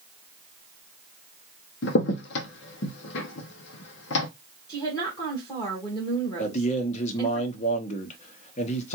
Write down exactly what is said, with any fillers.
She had not gone far when the moon rose. At the end, his mind wandered, and he thought